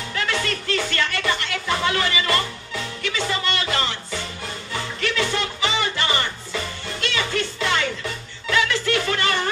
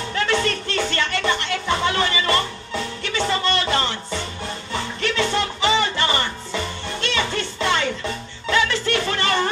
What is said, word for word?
Let me see Thesia. Esta Polonia, no? Give me some old dance. Give me some old dance. eighties style. Let me see if you know.